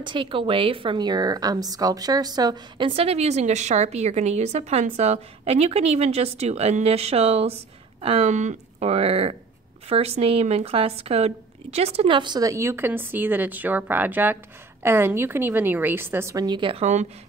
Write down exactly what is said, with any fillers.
take away from your um, sculpture. So instead of using a Sharpie, you're going to use a pencil, and you can even just do initials um, or first name and class code, just enough so that you can see that it's your project. And you can even erase this when you get home.